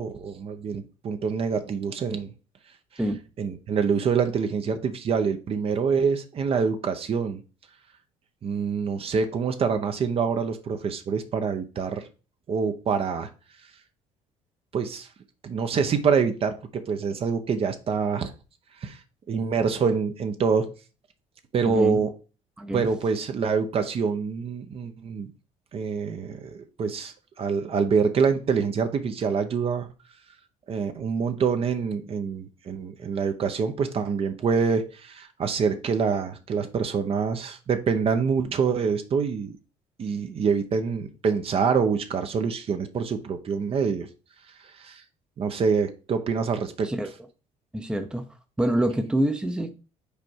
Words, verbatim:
o más bien puntos negativos en, sí. en, en el uso de la inteligencia artificial. El primero es en la educación. No sé cómo estarán haciendo ahora los profesores para evitar o para, pues, no sé si para evitar, porque pues es algo que ya está inmerso en, en todo, pero, okay. Okay. pero pues la educación, eh, pues al, al ver que la inteligencia artificial ayuda eh, un montón en, en, en, en la educación, pues también puede hacer que, la, que las personas dependan mucho de esto y, y, y eviten pensar o buscar soluciones por sus propios medios. No sé, ¿qué opinas al respecto? Es cierto, es cierto. Bueno, lo que tú dices